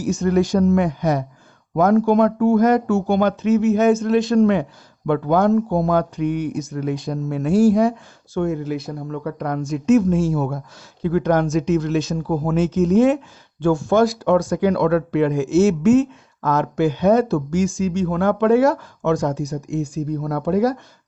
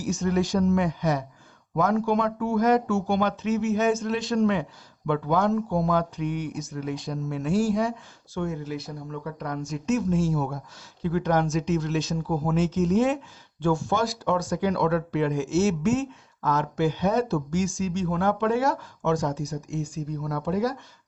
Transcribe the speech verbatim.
इस रिलेशन में है, वन कोमा टू है, टू कोमा थ्री भी है इस रिलेशन में, बट वन कोमा थ्री इस रिलेशन में नहीं है। सो ये रिलेशन हम लोग का ट्रांजिटिव नहीं होगा, क्योंकि ट्रांजिटिव रिलेशन को होने के लिए जो फर्स्ट और सेकेंड ऑर्डर पेयर है ए बी आर पे है, तो बी सी भी होना पड़ेगा और साथ ही साथ ए सी भी होना पड़ेगा,